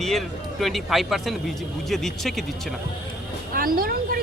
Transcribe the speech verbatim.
এর twenty five percent বুঝিয়ে দিচ্ছে কি দিচ্ছে না? আন্দোলনকারী